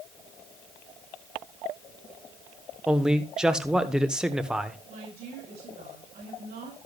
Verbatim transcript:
Only just what did it signify?